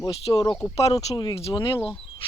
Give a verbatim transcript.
Ось цього року пару чоловік дзвонило,